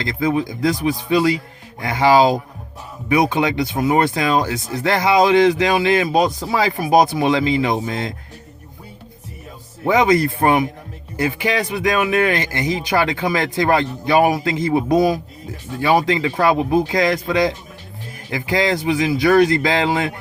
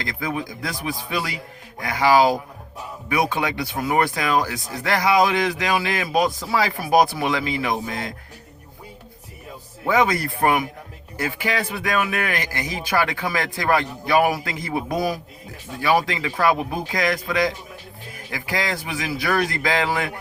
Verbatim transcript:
if it was, if this was Philly and how bill collectors from Norristown, is is that how it is down there in Baltimore? Somebody from Baltimore, let me know, man. Wherever he from, if Cass was down there and, and he tried to come at Tay-Rock, y'all don't think he would boo him? Y'all don't think the crowd would boo Cass for that? If Cass was in Jersey battling